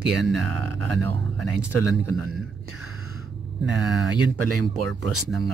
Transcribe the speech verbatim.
yan na ano na installan ko nun na yun pala yung purpose ng